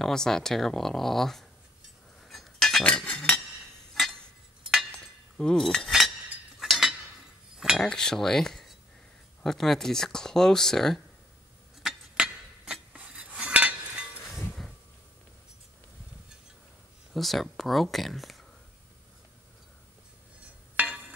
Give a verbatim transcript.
That one's not terrible at all. But, ooh. Actually, looking at these closer, those are broken.